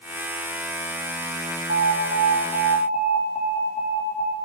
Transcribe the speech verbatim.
(no speech)